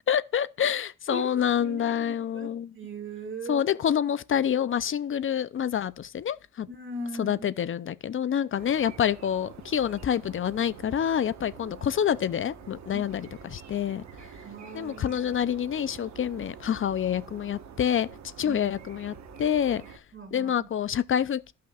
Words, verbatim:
そうなんだよ。っていう。そうで、子供二人を、まあ、シングルマザーとしてね、はうん。育ててるんだけど、なんかね、やっぱりこう、器用なタイプではないから、やっぱり今度子育てでむ悩んだりとかして、でも彼女なりにね、一生懸命母親役もやって、父親役もやって、で、まあこう、社会復帰